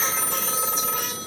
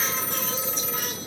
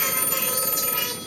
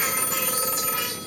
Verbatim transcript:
(no speech)